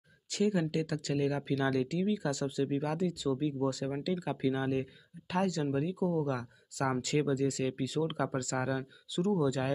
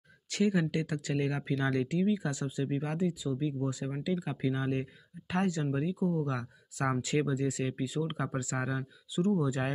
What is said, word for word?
छह घंटे तक चलेगा फिनाले। टीवी का सबसे विवादित शो बिग बॉस सत्रह का फिनाले अट्ठाईस जनवरी को होगा। शाम छह बजे से एपिसोड का प्रसारण शुरू हो जाएगा।